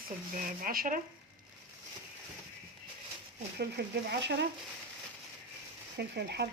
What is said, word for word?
بعشرة، والفلفل ده بعشرة، فلفل الحر